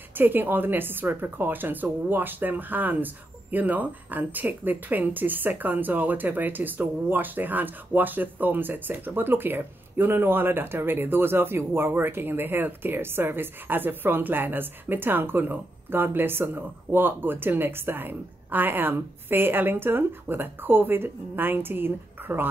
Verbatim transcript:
taking all the necessary precautions. So wash them hands, you know, and take the twenty seconds or whatever it is to wash the hands, wash the thumbs, et cetera. But look here, you don't know all of that already. Those of you who are working in the healthcare service as the frontliners, me thank you no. God bless you no. Walk good till next time. I am Faye Ellington with a COVID nineteen chronic.